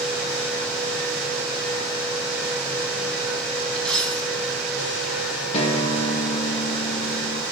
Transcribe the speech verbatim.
(no speech)